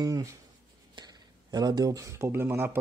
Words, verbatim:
Ela deu problema na